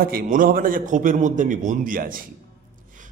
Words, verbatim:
তাকে মনে হবে না যে খোপের মধ্যে আমি বন্দি আছি।